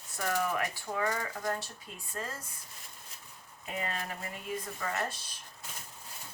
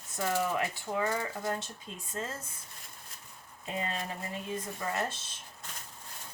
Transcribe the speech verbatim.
So I tore a bunch of pieces, and I'm going to use a brush